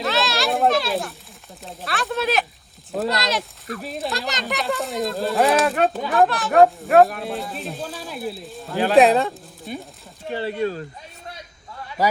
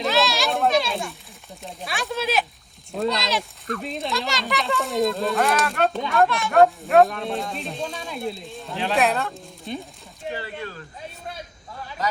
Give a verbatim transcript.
आतमध्ये गेले